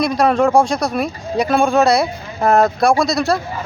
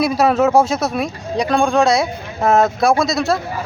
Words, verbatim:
मित्रांनो जोड पाहू शकता तुम्ही, एक नंबर जोड आहे. गाव कोणतं आहे तुमचं?